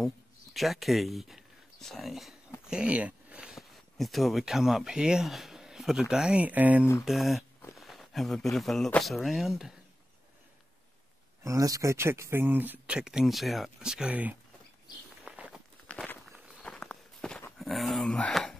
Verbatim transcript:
Jackie. So yeah, we thought we'd come up here for the day and uh, have a bit of a looks around. And let's go check things check things out. Let's go. Um,